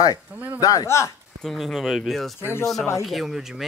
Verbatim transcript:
Vai, Dale. Tu não vai ver. Deus, permissão aqui, humildemente.